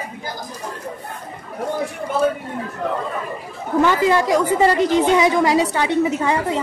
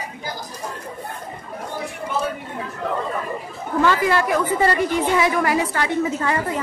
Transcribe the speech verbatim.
घुमा फिरा के उसी तरह की चीजें हैं जो मैंने स्टार्टिंग में दिखाया था।